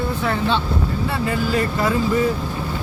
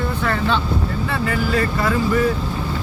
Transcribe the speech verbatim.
விவசாயம் தான். என்ன நெல், கரும்பு,